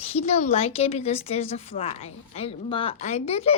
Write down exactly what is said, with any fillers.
he didn't like it because there's a fly. I, but I didn't